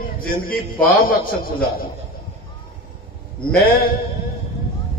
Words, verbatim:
जिंदगी बा मकसद गुजार। मैं